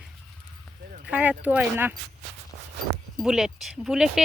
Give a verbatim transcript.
খায় তো হয় না বুলেট বুলেট